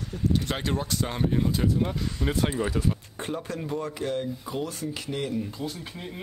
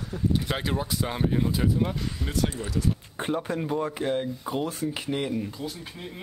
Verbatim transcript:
Werke Rockstar haben wir hier im Hotelzimmer und jetzt zeigen wir euch das mal. Cloppenburg, äh, Großen Kneten. Großen Kneten